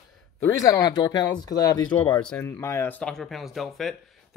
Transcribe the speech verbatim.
The reason I don't have door panels is because I have these door bars, and my uh, stock door panels don't fit.